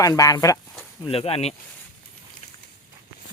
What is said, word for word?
ป่านบานไปละเหลือก็อันนี้